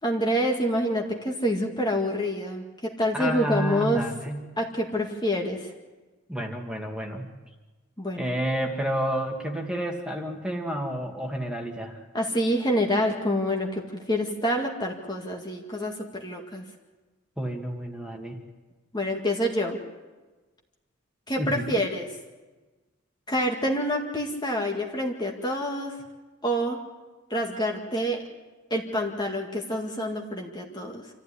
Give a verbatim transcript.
Andrés, imagínate que estoy súper aburrida. ¿Qué tal si Ah, jugamos dale. a qué prefieres? Bueno, bueno, bueno. Bueno, Eh, pero, ¿qué prefieres? ¿Algún tema o, o general y ya? así general, como bueno, ¿qué prefieres tal o tal cosa? Así, cosas súper locas. Bueno, bueno, dale. Bueno, empiezo yo. ¿Qué Ujú. prefieres? ¿Caerte en una pista de baile frente a todos o rasgarte el pantalón que estás usando frente a todos?